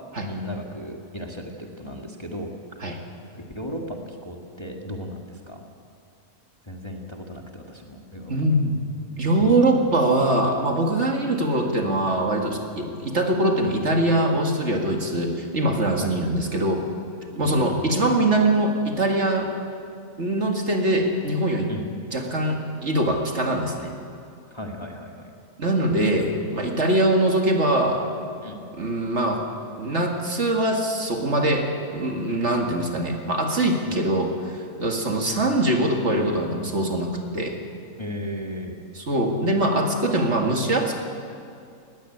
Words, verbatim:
長くいらっしゃるっていうことなんですけど、はい、ヨーロッパの気候ってどうなんですか？全然行ったことなくて、私もヨーロッパ、うん、ヨーロッパは、まあ、僕がいるところっていうのは割と い, いたところっていうのはイタリア、オーストリア、ドイツ、今フランスにいるんですけど、もうその一番南のイタリアの時点で日本より若干緯度が北なんですね。はいはいはい。なので、まあ、イタリアを除けば、うん、まあ夏はそこまで、うん、なんていうんですかね、まあ、暑いけどそのさんじゅうごど超えることなんてそうそうなくって、えー、そうで、まあ暑くてもまあ蒸し暑